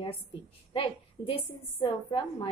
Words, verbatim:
S P, right? This is uh, from my